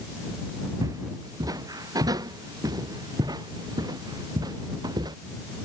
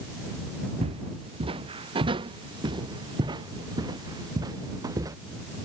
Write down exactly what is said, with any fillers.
(no speech)